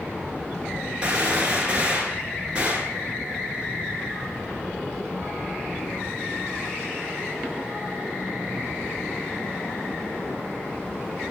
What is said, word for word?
(no speech)